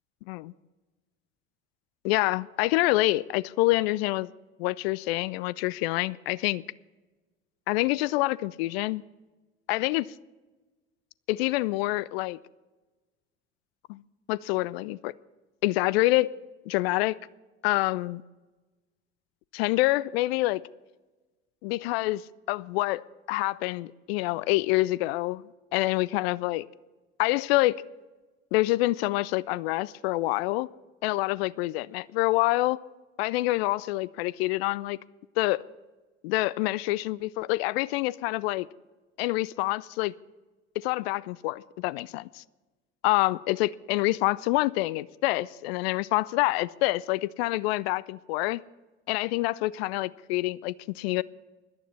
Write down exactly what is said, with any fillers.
Mm. Yeah, I can relate. I totally understand with what you're saying and what you're feeling. I think I think it's just a lot of confusion. I think it's it's even more like what's the word I'm looking for? Exaggerated, dramatic, um, tender, maybe like because of what happened, you know, eight years ago. And then we kind of like, I just feel like there's just been so much like unrest for a while and a lot of like resentment for a while. But I think it was also like predicated on like the the administration before, like everything is kind of like in response to like it's a lot of back and forth, if that makes sense. Um, it's like in response to one thing, it's this, and then in response to that, it's this. Like it's kind of going back and forth. And I think that's what kind of like creating like continuing